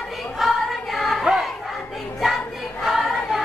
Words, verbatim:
Cantik orangnya, hey, cantik cantik orangnya.